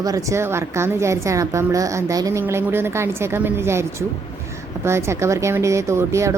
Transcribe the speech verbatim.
പറിച്ച് വറക്കാമെന്ന് വിചാരിച്ചാണ്. അപ്പോൾ നമ്മൾ എന്തായാലും നിങ്ങളെയും കൂടി ഒന്ന് കാണിച്ചേക്കാം എന്ന് വിചാരിച്ചു. അപ്പോൾ ചക്ക പറിക്കാൻ വേണ്ടി ഇതേ തോട്ടി അവിടെ